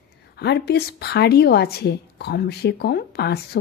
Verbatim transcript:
আর বেশ ভারীও আছে, কমসে কম পাঁচশো